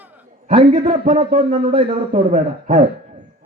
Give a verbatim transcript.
ಹಂಗಿದ್ರೆ ಫಲ ತೋಡ್ ನನ್ನ ನೋಡ, ಇಲ್ಲದ್ರೆ ತೋಡ್ಬೇಡ. ಹೌದು.